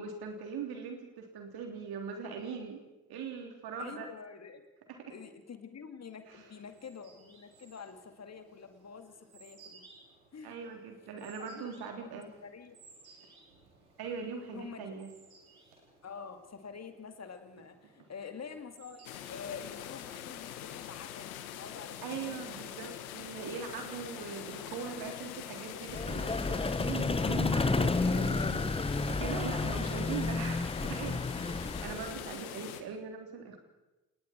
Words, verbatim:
مستمتعين باللي أنتِ بتستمتعي بيه، هُم زهقانين، إيه الفراغ ده؟ أيوه تجيبيهم بينك بينكدوا بينكدوا على السفرية كلّها، بيبوظوا السفرية كلّها. أيوه جدًا، أنا برضه ساعات هم بيبقى سفرية أيوه ليهم حاجات هم تانية. ليهم آه، سفرية مثلًا آآ اللي هي المصايف آآ الخروجة خروجة العَجَمي يقعدوا على أيوه الكورنيش بالضبط كده، يلعبوا الكورة بقى شوفي الحاجات دي بقى كده لأ، موجودين بقى أنا برضه ساعات باتضايق أوي إن أنا مثلًا آخ